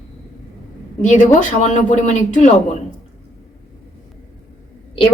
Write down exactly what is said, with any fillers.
দিয়ে দেবো সামান্য পরিমাণ একটু লবণ।